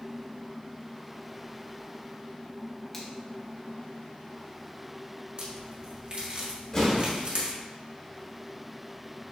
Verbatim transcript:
(no speech)